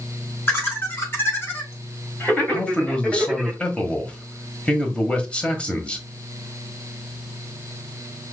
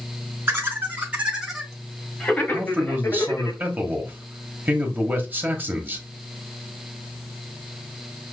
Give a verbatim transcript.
Alfred was the son of Ethelwulf, king of the West Saxons.